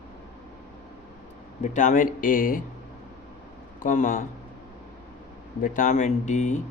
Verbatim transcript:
vitamin A, vitamin D